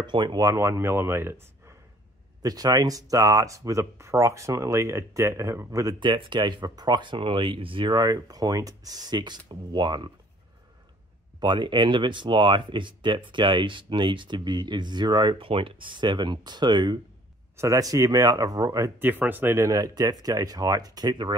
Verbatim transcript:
point one one millimeters. The chain starts with approximately a de with a depth gauge of approximately zero point six one. By the end of its life, its depth gauge needs to be zero point seven two. So that's the amount of difference needed in that depth gauge height to keep the